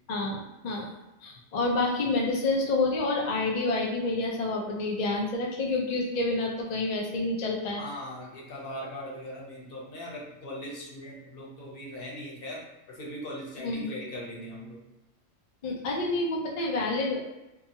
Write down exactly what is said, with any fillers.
हाँ हाँ। और बाकी मेडिसिन तो हो रही है, और आईडी वाईडी भैया सब अपनी ध्यान से रख ले, क्योंकि उसके बिना तो कहीं वैसे ही नहीं चलता है। हाँ, एक आधार कार्ड वगैरह मेन तो अपने, अगर कॉलेज स्टूडेंट लोग तो अभी रहे नहीं खैर, पर फिर भी कॉलेज आईडी हम्म। कैरी कर लेंगे हम लोग। हम्म, अरे नहीं, वो पता है वैलिड